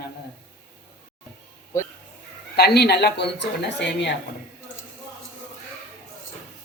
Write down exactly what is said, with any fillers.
தண்ணி நல்லா கொதிச்ச உடனே சேமியா போடணும்.